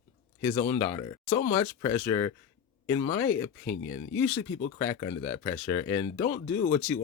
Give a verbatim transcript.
his own daughter. So much pressure. In my opinion, usually people crack under that pressure and don't do what you